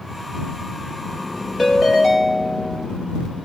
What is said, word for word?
(no speech)